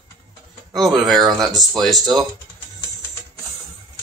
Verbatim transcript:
A little bit of air on that display still.